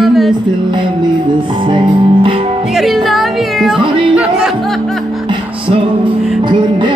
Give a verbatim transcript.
You still love me the same. We love you. So could